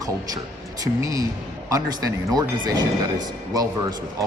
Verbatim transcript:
culture. To me, understanding an organization that is well-versed with all